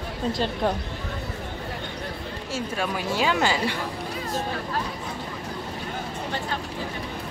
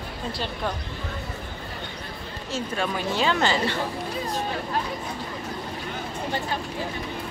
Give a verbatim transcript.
Încercăm. Intrăm în Yemen.